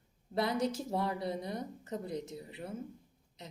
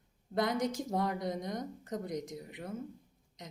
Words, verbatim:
Bendeki varlığını kabul ediyorum.